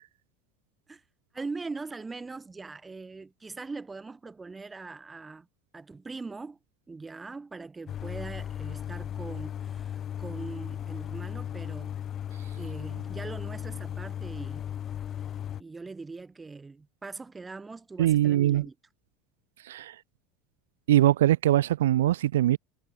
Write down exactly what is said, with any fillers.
Al menos, al menos ya, eh, quizás le podemos proponer a, a- a tu primo, ya, para que pueda eh, estar con, con el hermano, pero eh, ya lo nuestro es aparte y, y yo le diría que pasos que damos, tú vas a estar a mi Y, ladito. y vos querés que vaya con vos y te mire.